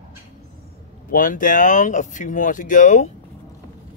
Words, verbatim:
One down, a few more to go.